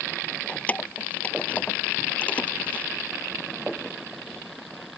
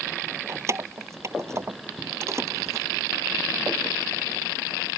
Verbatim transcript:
(no speech)